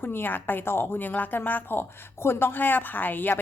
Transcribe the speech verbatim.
คุณอยากไปต่อคุณยังรักกันมากพอคุณต้องให้อภัยอย่าไป